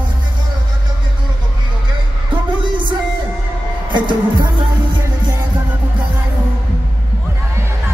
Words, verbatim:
¿Cómo dice? Estoy buscando a alguien que me quiera como buscar algo.